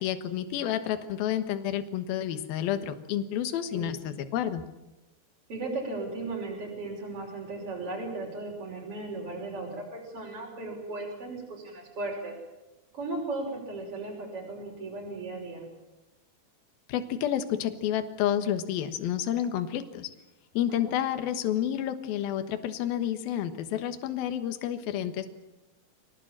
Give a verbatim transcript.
cognitiva tratando de entender el punto de vista del otro, incluso si no estás de acuerdo. Fíjate que últimamente pienso más antes de hablar y trato de ponerme en el lugar de la otra persona, pero cuesta en discusiones fuertes. ¿Cómo puedo fortalecer la empatía cognitiva en mi día a día? Practica la escucha activa todos los días, no solo en conflictos. Intenta resumir lo que la otra persona dice antes de responder y busca diferentes